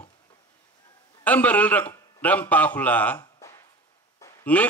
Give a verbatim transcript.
Ambaril ram pakula, ngek